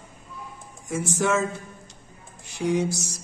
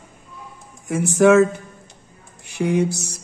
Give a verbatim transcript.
insert shapes,